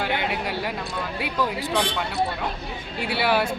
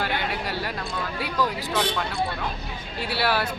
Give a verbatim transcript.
வர இடங்களில் நம்ம வந்து இப்போ இன்ஸ்டால் பண்ண போகிறோம். இதில்